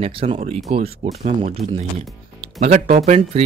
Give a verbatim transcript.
action और eco sports में मौजूद नहीं है, मगर टॉप एंड फ्री